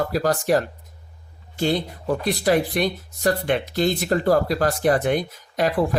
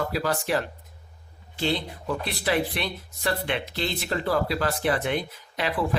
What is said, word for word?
आपके पास क्या के और किस टाइप से, सच दैट के इज इक्वल टू आपके पास क्या आ जाए एफ ऑफ